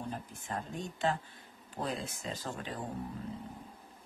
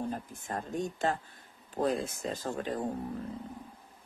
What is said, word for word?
una pizarrita, puede ser sobre un